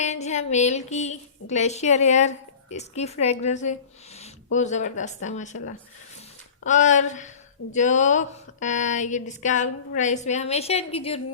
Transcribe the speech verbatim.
Range है mail की glacier air, इसकी फ्रेगरेंस है बहुत ज़बरदस्त है माशाल्लाह। और जो आ, ये डिस्काउंट प्राइस में हमेशा इनकी जो